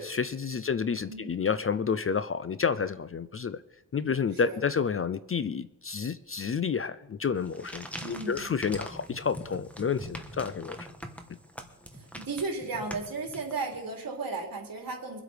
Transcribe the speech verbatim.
学习这些政治、历史、地理，你要全部都学得好，你这样才是好学生，不是的。你比如说你在你在社会上，你地理极极厉害，你就能谋生。你比如数学你好一窍不通，没问题的，照样可以谋生。的确是这样的。其实现在这个社会来看，其实它更